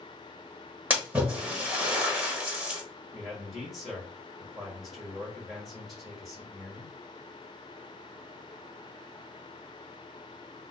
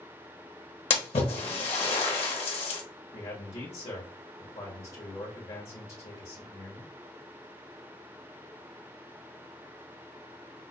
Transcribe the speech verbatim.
We had indeed, sir, replied Mister York, advancing to take a seat near me.